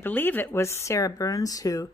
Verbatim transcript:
I believe it was Sarah Burns who